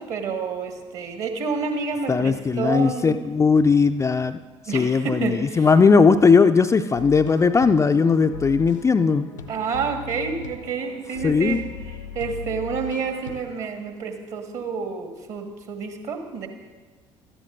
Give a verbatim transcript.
pero este, de hecho una amiga me Sabes que la prestó. inseguridad. Sí, es buenísimo. A mí me gusta, yo, yo soy fan de, de Panda, yo no te estoy mintiendo. Ah, ok, ok, sí, sí, sí. sí. Este, una amiga sí me, me, me prestó su, su, su disco de